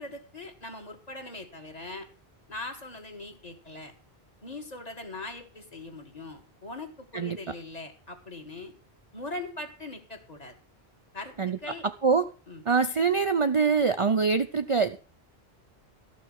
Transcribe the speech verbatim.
அதுக்கு நம்ம முற்படணுமே தவிர நான் சொன்னதை நீ கேட்கல, நீ சொல்றத நான் எப்படி செய்ய முடியும், உனக்கு கண்டிப்பா, புரிதல் இல்லை அப்படின்னு முரண்பட்டு நிற்கக்கூடாது. கண்டிப்பா. கருத்துக்கள். அப்போ ம். அ சில நேரம் வந்து அவங்க எடுத்திருக்க